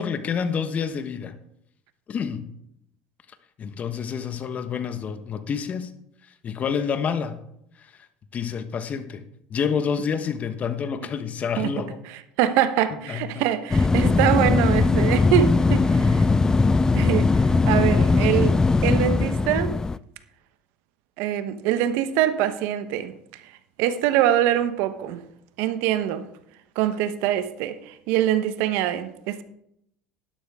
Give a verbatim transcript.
le quedan dos días de vida. Entonces esas son las buenas noticias. ¿Y cuál es la mala? Dice el paciente, llevo dos días intentando localizarlo. Está bueno ese. A ver, el, el dentista, eh, el dentista al paciente, esto le va a doler un poco, entiendo, contesta este, y el dentista añade, es